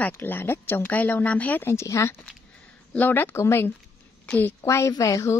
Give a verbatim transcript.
vạch là đất trồng cây lâu năm hết anh chị ha. Lô đất của mình thì quay về hướng